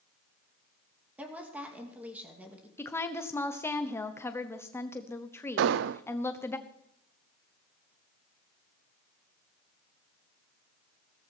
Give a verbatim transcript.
There was that in Felicia that would eat. She climbed a small sandhill covered with stunted little trees and looked about.